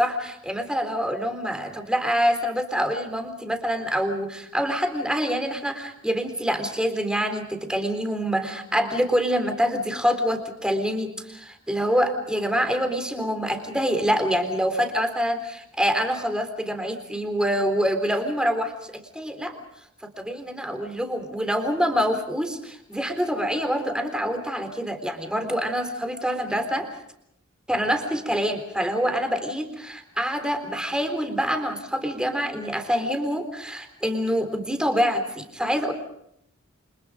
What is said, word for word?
صح؟ يعني مثلًا اللي هو أقول لهم طب لأ استنوا بس أقول لمامتي مثلًا أو أو لحد من أهلي يعني إن إحنا يا بنتي لأ مش لازم يعني ت تكلميهم قبل كل ما تاخدي خطوة تتكلمي، اللي هو يا جماعة أيوه ماشي ما هم أكيد هيقلقوا يعني لو فجأة مثلًا آآ أنا خلّصت جامعتي و و ولقوني ما روّحتش أكيد هيقلقوا، فالطبيعي إن أنا أقول لهم ولو هم ما وافقوش دي حاجة طبيعية برضه أنا اتعودت على كده، يعني برضه أنا صحابي بتوع المدرسة كانوا نفس الكلام فاللي هو انا بقيت قاعده بحاول بقى مع اصحاب الجامعه اني افهمهم انه دي طبيعتي فعايزه اقول